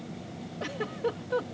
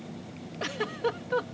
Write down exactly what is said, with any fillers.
(no speech)